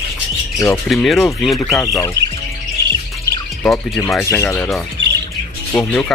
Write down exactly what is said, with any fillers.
E, ó, o primeiro ovinho do casal. Top demais, né, galera? Ó, por meu